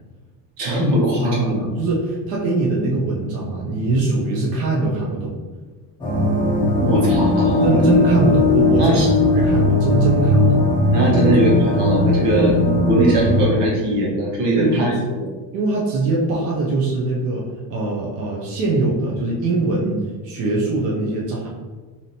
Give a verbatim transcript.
这么夸张的？就是他给你的那个文章啊，你属于是看都看不懂，我操！真真看不懂。我我这个那是没看过，真真看不懂。那真的有点夸张了。我这个国内筛选标准还是挺严的，除了你的看字。因为他直接扒的就是那个呃呃现有的就是英文学术的那些渣，